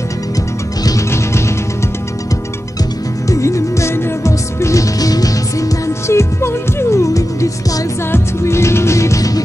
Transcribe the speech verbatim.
In a manner of speaking, say ninety-one doing these lives that we live. We